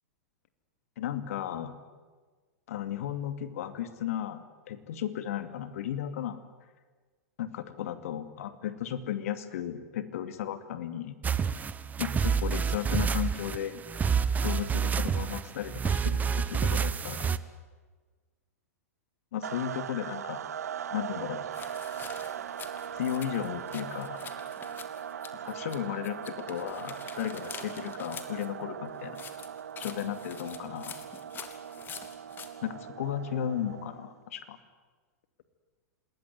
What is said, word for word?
え、なんか、あの、日本の結構悪質なペットショップじゃないのかな、ブリーダーかな、なんかとこだと、あ、ペットショップに安くペットを売りさばくために、なんか結構劣悪な環境で動物に子供を持ちたりとかしてるって聞いたことあるから、まあそういうとこでなんか、なんて言うんだろう、必要以上にっていうか、殺処分生まれるってことは、誰かが捨ててるか売れ残るかみたいな状態になってると思うから、なんかそこが違うのかな、確か。